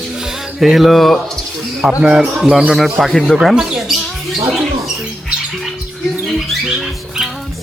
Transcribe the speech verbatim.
এই হলো আপনার লন্ডনের পাখির দোকান।